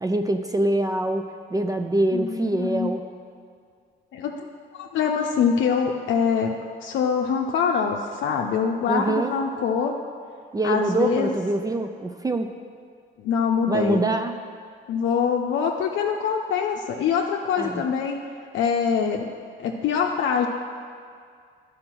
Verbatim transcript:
A gente tem que ser leal, verdadeiro, fiel. Eu tenho um problema assim, que eu é, sou rancorosa, sabe? Eu guardo Uhum. rancor, E aí às mudou quando tu viu o vezes filme? O filme? não Vai mudei. mudar? Vou, vou porque não compensa. E outra coisa É. também, é, é pior para